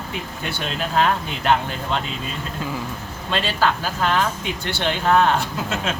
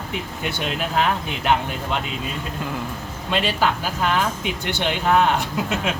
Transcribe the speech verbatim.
ติดเฉยๆนะคะนี่ดังเลยสวัสดีนี้ไม่ได้ตัดนะคะติดเฉยๆค่ะ